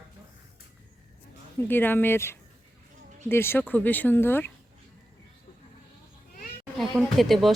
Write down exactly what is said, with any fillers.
গ্রামের দৃশ্য খুবই সুন্দর। এখন খেতে বস